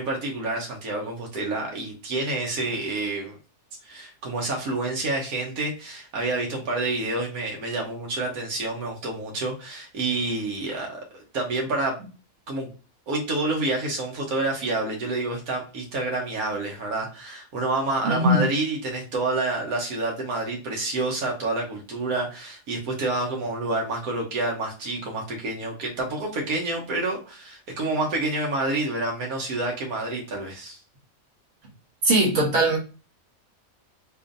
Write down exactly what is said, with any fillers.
particular a Santiago de Compostela y tiene ese, eh, como esa afluencia de gente. Había visto un par de videos y me, me llamó mucho la atención, me gustó mucho. Y ah, también para, como hoy todos los viajes son fotografiables, yo le digo está instagramiables, ¿verdad? Uno va a Ma- a Ujú. Madrid y tenés toda la, la ciudad de Madrid preciosa, toda la cultura, y después te vas como a un lugar más coloquial, más chico, más pequeño, que tampoco es pequeño, pero es como más pequeño que Madrid, ¿verdad? Menos ciudad que Madrid, tal vez. Sí, total,